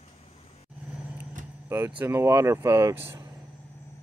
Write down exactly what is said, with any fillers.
Boats in the water, folks.